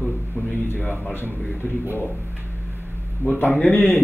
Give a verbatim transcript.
분명히 제가 말씀을 드리고 뭐 당연히